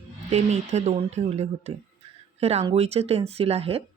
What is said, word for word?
ते मी इथे दोन ठेवले होते. हे रांगोळीचे पेन्सिल आहेत.